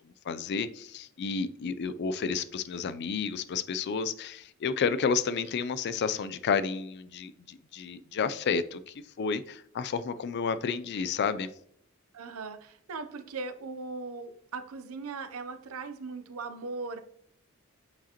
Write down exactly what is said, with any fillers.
fazer e e eu ofereço para os meus amigos, para as pessoas, eu quero que elas também tenham uma sensação de carinho, de de de de afeto, que foi a forma como eu aprendi, sabe. Aham. Não, porque o a cozinha ela traz muito amor